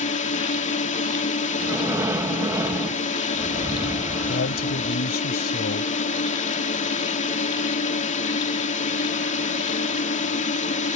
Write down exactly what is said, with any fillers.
How to produce the soap.